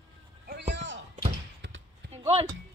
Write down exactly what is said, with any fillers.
Gol!